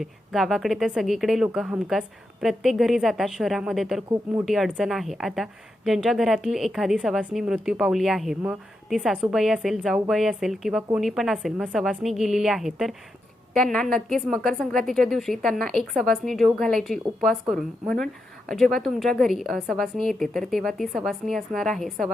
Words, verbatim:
गावाकडे तर सगळीकडे लोक हमखास प्रत्येक घरी जातात, शहरामध्ये तर खूप मोठी अडचण आहे। आता ज्यांच्या घरातील एखादी सवासणी मृत्यू पावली आहे, मग ती सासूबाई असेल, जाऊबाई असेल किंवा कोणी पण असेल, मग सवासणी गेलेली आहे, तर त्यांना नक्कीच मकर संक्रांतीच्या दिवशी त्यांना एक सवासणी जेवू घालायची उपवास करून। म्हणून जेव्हा तुमच्या घरी सवासणी येते तर तेव्हा ती सवासणी असणार आहे सवा